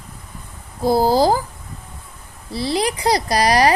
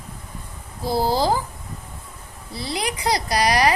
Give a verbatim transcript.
को लिखकर